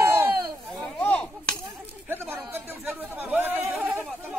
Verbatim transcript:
hết tao bảo đồng cân tiêu xíu đuôi tao bảo đồng cân tiêu xíu.